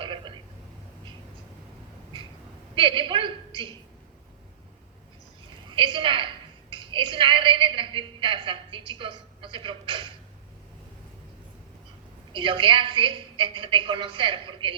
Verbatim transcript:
આગળ બને તેને પણ જી es una es una R N transcriptasa, sí chicos, no se preocupen. Y lo que hace es reconocer, porque